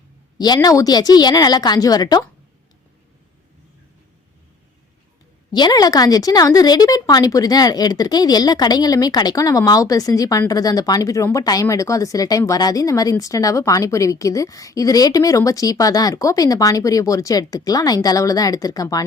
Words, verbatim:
எண்ணெய் ஊற்றியாச்சு. எண்ணெய் நல்லா காஞ்சி வரட்டும். எண்ணெய் நல்லா காஞ்சிச்சு. நான் வந்து ரெடிமேட் பானிபூரி தான் எடுத்திருக்கேன். இது எல்லா கடைகளுமே கிடைக்கும். நம்ம மாவு பிசைஞ்சு பண்ணுறது அந்த பானிபூரி ரொம்ப டைம் எடுக்கும். அது சில டைம் வராது. இந்த மாதிரி இன்ஸ்டண்ட்டாகவே பானிபூரி விற்கிது. இது ரேட்டுமே ரொம்ப சீப்பாக தான் இருக்கும். இப்போ இந்த பானிபூரியை பொரிச்சு எடுத்துக்கலாம். நான் இந்த அளவில் தான் எடுத்திருக்கேன் பானி